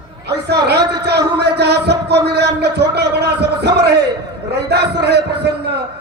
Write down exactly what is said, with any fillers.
ऐसा राज्य चाहूं मैं जहां सबको मिले, अन्न छोटा बड़ा सब सम रहे, रैदास रहे प्रसन्न।